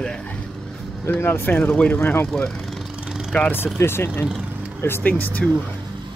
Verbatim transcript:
Really not a fan of the wait around, but God is sufficient and there's things to